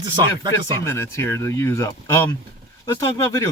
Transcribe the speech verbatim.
Sonic, we have fifty minutes here to use up. Um, let's talk about video